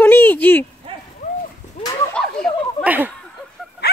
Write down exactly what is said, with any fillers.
Con Iggy!